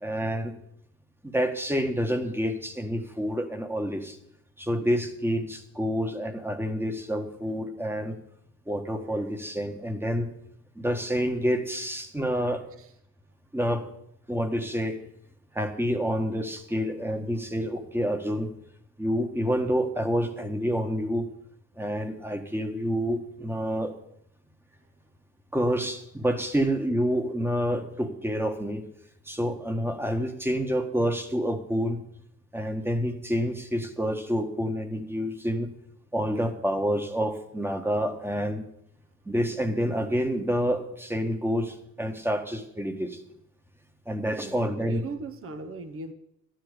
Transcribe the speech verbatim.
and that saint doesn't get any food and all this. So this kids goes and arranges some food and water for this saint, and then the saint gets uh, uh, what do you say, happy on this kid, and he says, okay Arjun, you, even though I was angry on you and I gave you uh, curse, but still you uh, took care of me. So uh, I will change your curse to a boon. And then he changed his curse to a boon, and he gives him all the powers of Naga and this. And then again, the saint goes and starts his meditation, and that's all. Do you know Then this another Indian